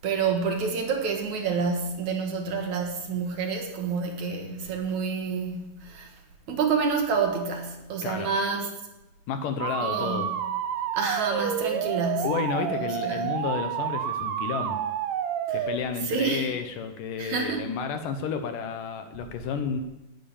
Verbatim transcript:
pero porque siento que es muy de las de nosotras las mujeres como de que ser muy un poco menos caóticas, o sea, claro. más más controlado como, todo. Ajá, más tranquilas. Bueno, viste que el, el mundo de los hombres es un quilombo. Que pelean entre sí. ellos, que embarazan solo para los que son